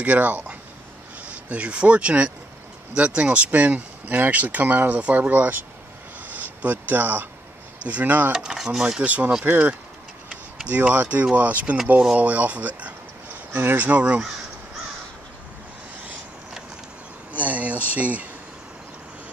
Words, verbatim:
to get out. If you're fortunate, that thing will spin and actually come out of the fiberglass. But uh, if you're not, unlike this one up here, you'll have to uh, spin the bolt all the way off of it, and there's no room. And you'll see